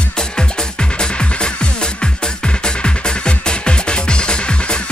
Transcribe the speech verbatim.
(no speech)